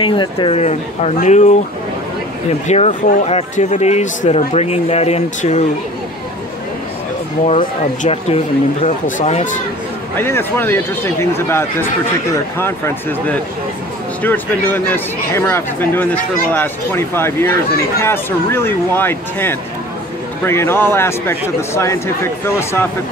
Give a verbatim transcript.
That there are new empirical activities that are bringing that into more objective and empirical science? I think that's one of the interesting things about this particular conference is that Stuart's been doing this, Hameroff has been doing this for the last twenty-five years, and he casts a really wide tent, bringing all aspects of the scientific, philosophical,